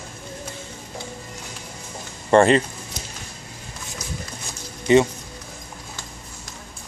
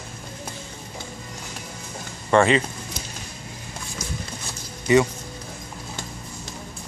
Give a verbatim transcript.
Right here. Heel.